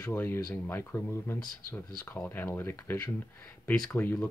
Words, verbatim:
visually using micro movements. So this is called analytic vision. Basically, you look